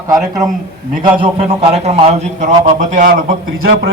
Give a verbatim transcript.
કાર્યક્રમ mega job ફેરનો કાર્યક્રમ આયોજિત કરવા બાબતે આ લગભગ ત્રીજા